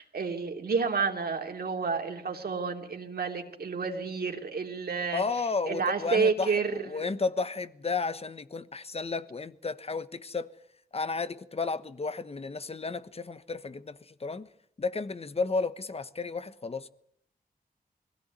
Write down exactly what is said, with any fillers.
آآ ليها معنى اللي هو الحصان، الملك، الوزير، ال آه، وت وأنهي تضحّي العساكر. وإمتى تضحّي بده عشان يكون أحسن لك، وإمتى تحاول تكسب. أنا عادي كنت بالعب ضد واحد من الناس اللي أنا كنت شايفها محترفة جدًا في الشطرنج، ده كان بالنسبة له هو لو كسب عسكري واحد خلاص.